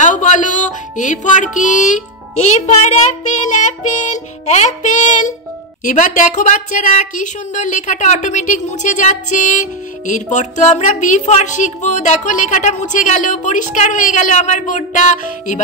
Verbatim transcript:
তাও বলো A for কি? A for Apple, Apple, Apple. এবার দেখো বাচ্চারা কি সুন্দর লেখাটা অটোমেটিক মুছে যাচ্ছে। এরপর তো আমরা বি ফর শিখবো। দেখো লেখাটা মুছে গেল, পরিষ্কার হয়ে গেল আমার বোর্ডটা। এবার